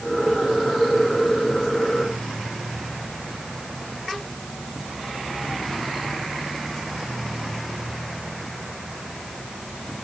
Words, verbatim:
(no speech)